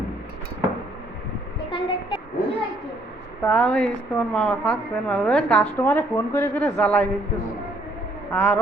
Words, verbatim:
তাও তোমার মামা ফাঁকবেন, কাস্টমারে ফোন করে করে জ্বালাই ফেলতেছে। আর